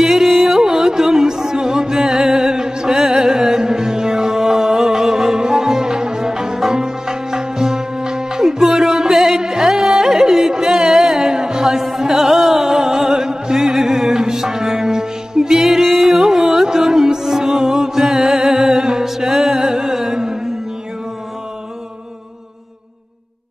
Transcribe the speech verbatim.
Bir yudum su veren yok. Gurbet elde hasta düştüm. Bir yudum su veren